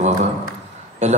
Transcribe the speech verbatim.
తర్వాత